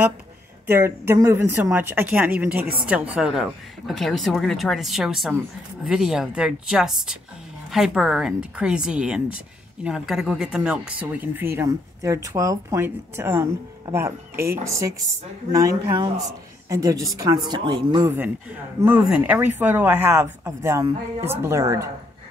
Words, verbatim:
up. They're, they're moving so much, I can't even take a still photo. Okay, so we're going to try to show some video. They're just hyper and crazy, and, you know, I've got to go get the milk so we can feed them. They're twelve point, um, about eight, six, nine pounds, and they're just constantly moving, moving. Every photo I have of them is blurred.